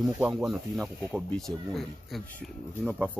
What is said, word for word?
Mu kwangu wano tulina ku Koko Beach egundi. Tulina